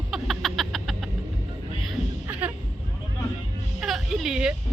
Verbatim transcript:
อีหลี